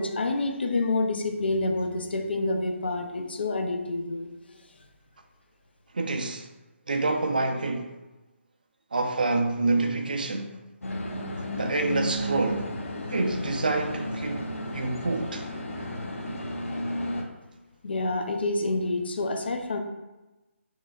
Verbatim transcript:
I need to be more disciplined about the stepping away part. It's so addictive. It is the dopamine hit of a notification, the endless scroll. It's designed to keep you hooked. Yeah, it is indeed. So aside from